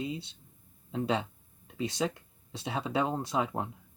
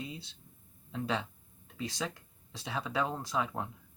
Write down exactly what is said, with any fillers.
disease and death. To be sick is to have a devil inside one.